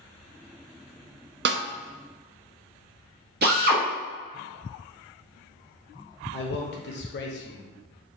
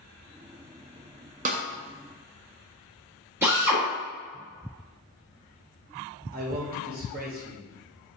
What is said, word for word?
I won't disgrace you.